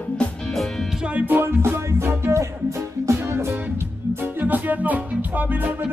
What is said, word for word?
Try one slice a day. You don't get no Babylon.